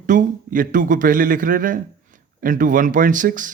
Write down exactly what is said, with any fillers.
to, ये to को पहले लिख रहे हैं, इंटू वन पॉइंट सिक्स